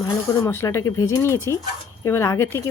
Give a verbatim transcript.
ভালো করে মশলাটাকে ভেজে নিয়েছি। এবার আগে থেকে